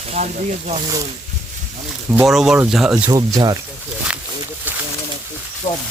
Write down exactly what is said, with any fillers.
চারদিকে জঙ্গল, বড় বড় ঝোপঝাড়। সব